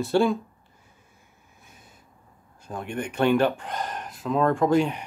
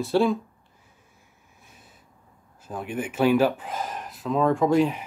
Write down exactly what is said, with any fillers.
sitting. So I'll get that cleaned up tomorrow probably.